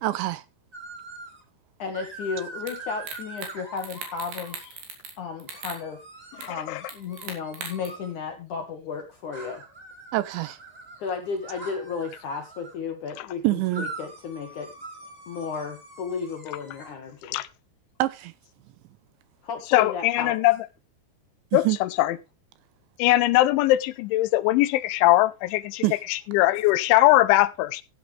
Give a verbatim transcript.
Okay. And if you reach out to me if you're having problems, um, kind of, um, you know, making that bubble work for you. Okay. Because I did, I did it really fast with you, but we can mm-hmm. tweak it to make it more believable in your energy. Okay. Hopefully so, and helps. another, oops, I'm sorry. And another one that you can do is that when you take a shower, I take it you take a, you're, you're a shower or a bath person?